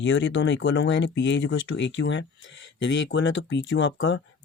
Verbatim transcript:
ये और ये दोनों इक्वल होंगे, यानी P A is equal to A Q है। जब ये इक्वल है तो पी क्यू आपका